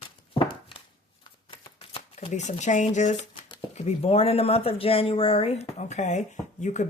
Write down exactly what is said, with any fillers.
Could be some changes. You could be born in the month of January, okay? You could